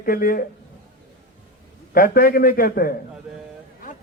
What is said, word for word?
के लिए कहते हैं कि नहीं कहते हैं?